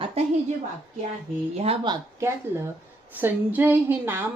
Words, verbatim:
आता हे जे वाक्य आहे ह्या वाक्यातलं संजय हे नाम